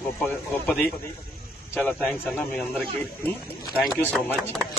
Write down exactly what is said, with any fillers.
గొప్ప గొప్పది. చాలా థ్యాంక్స్ అన్న మీ అందరికీ. Thank you so much.